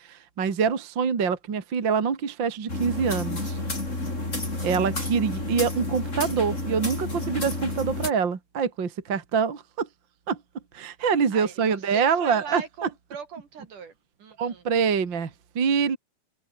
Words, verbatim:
Mas era o sonho dela, porque minha filha, ela não quis festa de quinze anos. Ela queria um computador e eu nunca consegui dar esse computador para ela. Aí com esse cartão, realizei Aí, o sonho você dela. Foi lá e comprou o computador. Comprei, minha filha.